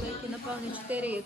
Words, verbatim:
Які, напевно, чотири